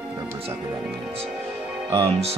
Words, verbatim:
whatever exactly that means. Um, so